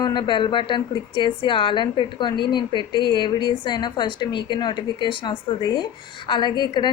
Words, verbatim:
ఉన్న bell button click చేసి all అని పెట్టుకోండి. నేను పెట్టే ఏ వీడియోస్ అయినా ఫస్ట్ మీకే నోటిఫికేషన్ వస్తుంది. అలాగే ఇక్కడ